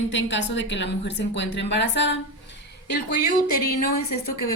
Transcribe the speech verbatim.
en caso de que la mujer se encuentre embarazada. El cuello uterino es esto que